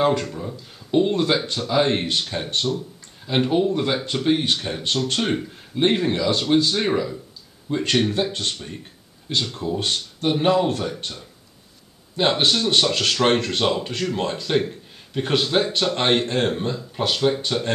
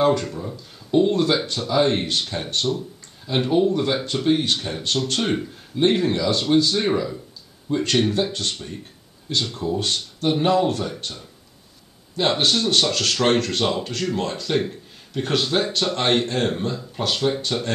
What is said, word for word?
algebra, all the vector A's cancel and all the vector B's cancel too, leaving us with zero, which in vector speak is of course the null vector. Now this isn't such a strange result as you might think, because vector A M plus vector